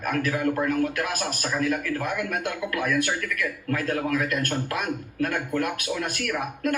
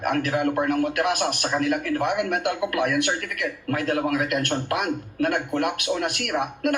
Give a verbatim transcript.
Ang developer ng Monterrasa sa kanilang Environmental Compliance Certificate may dalawang retention pond na nag-collapse o nasira na